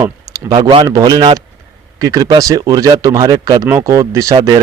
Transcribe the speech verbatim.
भगवान भोलेनाथ की कृपा से ऊर्जा तुम्हारे कदमों को दिशा दे